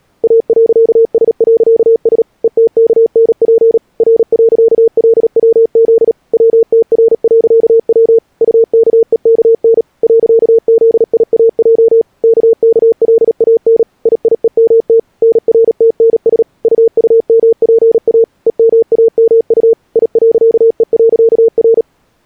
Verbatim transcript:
(no speech)